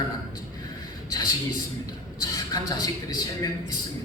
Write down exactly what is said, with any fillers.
자식이 있습니다. 착한 자식들이 세 명 있습니다.